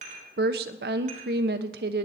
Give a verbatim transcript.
bursts of unpremeditated